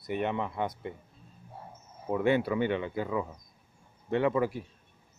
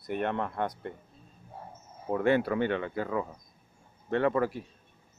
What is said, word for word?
Se llama jaspe. Por dentro, mírala, que es roja. Vela por aquí.